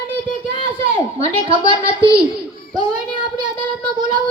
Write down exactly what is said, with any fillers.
તે ક્યાં છે? મને ખબર નથી. તો એને આપણે અદાલતમાં બોલાવો.